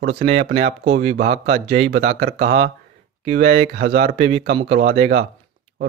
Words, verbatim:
और उसने अपने आप को विभाग का जय बताकर कहा कि वह एक हज़ार रुपये भी कम करवा देगा। और